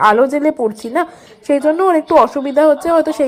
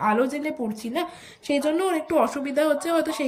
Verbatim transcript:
আলো জেলে পড়ছি না, সেই জন্য ওর একটু অসুবিধা হচ্ছে হয়তো। সেই